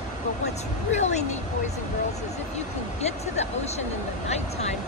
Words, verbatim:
But what's really neat, boys and girls, is if you can get to the ocean in the nighttime,